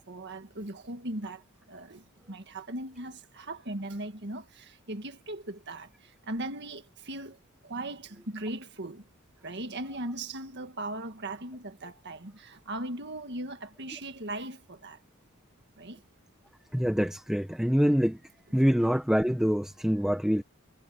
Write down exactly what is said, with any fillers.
So I'm hoping that uh, it might happen, and it has happened, and like you know, you're gifted with that, and then we feel quite grateful, right? And we understand the power of gratitude at that time, and we do you know appreciate life for that, right? Yeah, that's great. And even like we will not value those things what we